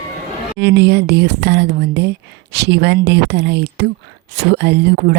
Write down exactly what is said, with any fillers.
ಆಂಜನೇಯ ದೇವಸ್ಥಾನದ ಮುಂದೆ ಶಿವನ ದೇವಸ್ಥಾನ ಇತ್ತು. ಸೊ ಅಲ್ಲೂ ಕೂಡ